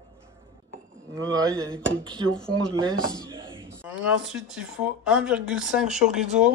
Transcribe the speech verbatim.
Voilà, il y a les coquilles au fond, je laisse. Ensuite, il faut un virgule cinq chorizo.